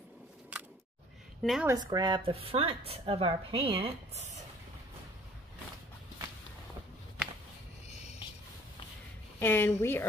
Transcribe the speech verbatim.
Now let's grab the front of our pants. And we are